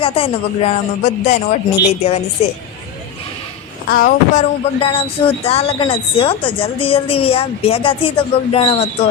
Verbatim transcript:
થાય ને બગડાણામાં બધાને ઓઢણી લઈ દેવાની છે. આ ઓફર હું બગડાણામાં છું ત્યાં લગ્ન જ છે તો જલ્દી જલ્દી આમ ભેગા થઈ તો બગડાણામાં તો